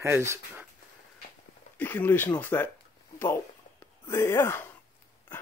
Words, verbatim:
has, you can loosen off that bolt there,